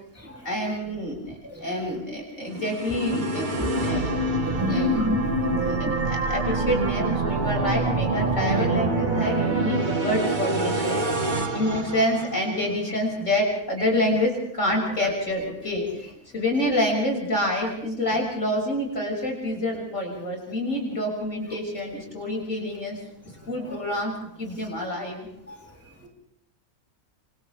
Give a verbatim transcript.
I am um, exactly um, um, appreciate them. So you are right, Megha. Tribal languages have unique words for nature, emotions, and traditions that other languages can't capture. Okay. So when a language dies, it's like losing a culture treasure for years. We need documentation, storytelling, and s- school programs to keep them alive.